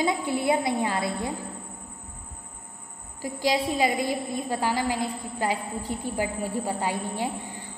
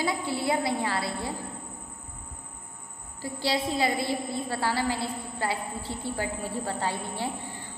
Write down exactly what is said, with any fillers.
ना क्लियर नहीं आ रही है, तो कैसी लग रही है प्लीज़ बताना। मैंने इसकी प्राइस पूछी थी बट मुझे पता ही नहीं है।